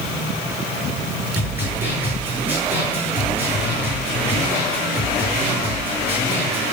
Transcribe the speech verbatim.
(no speech)